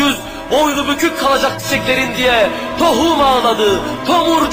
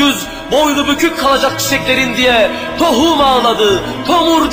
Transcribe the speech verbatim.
boynu bükük kalacak çiçeklerin diye tohum ağladı, tomurcuk